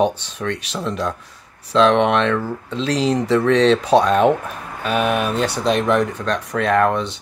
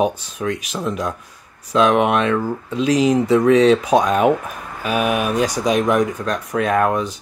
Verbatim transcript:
pots for each cylinder. So I leaned the rear pot out. Um, yesterday rode it for about three hours.